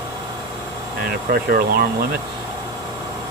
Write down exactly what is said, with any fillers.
and the pressure alarm limits.